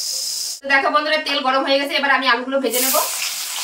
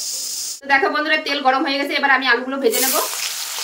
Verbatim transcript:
তো দেখো বন্ধুরা তেল গরম হয়ে গেছে, এবার আমি আলুগুলো ভেজে নেব।